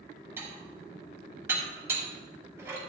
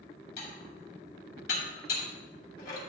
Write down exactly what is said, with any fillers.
(no speech)